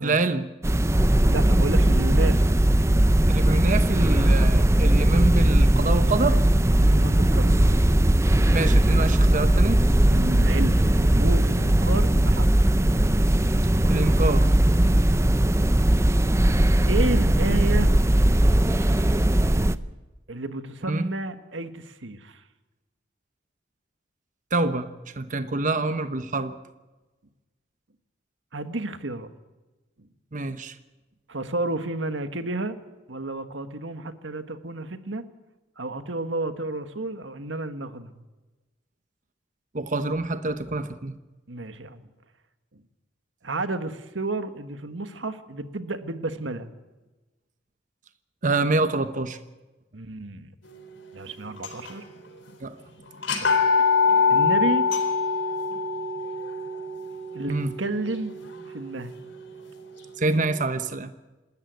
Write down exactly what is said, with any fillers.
العلم. لا بقول لك الإيمان. اللي بينافي الإيمان بالقضاء والقدر. ماشي اديني معلش اختيارات تانية. العلم. الإنكار. إيه الآية اللي بتسمى آية السيف؟ توبة، عشان كان كلها أوامر بالحرب. هديك اختيارات. ماشي. فصاروا في مناكبها، ولا وقاتلوهم حتى لا تكون فتنة، أو أطيعوا الله وأطيعوا الرسول، أو إنما المغنم. وقاتلوهم حتى لا تكون فتنة. ماشي يا عم. عدد السور اللي في المصحف اللي بتبدأ بالبسملة؟ آه مية وتلتاشر. امم لا مش مية وأربعتاشر؟ لا. النبي اللي بيتكلم في المهد؟ سيدنا عيسى عليه السلام.